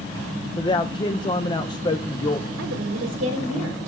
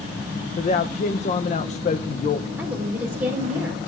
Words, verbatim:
for the outgoing, I'm an outspoken Yorkie. I believe it's getting better.